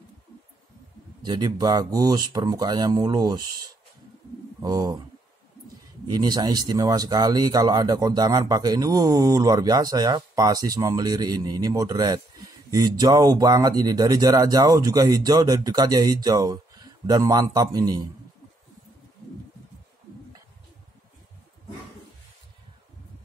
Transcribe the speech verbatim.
Jadi bagus, permukaannya mulus. Oh, ini sangat istimewa sekali. Kalau ada kondangan pakai ini, wuh, luar biasa ya. Pasti semua melirik ini. Ini moderate, hijau banget ini. Dari jarak jauh juga hijau, dari dekat ya hijau. Dan mantap ini.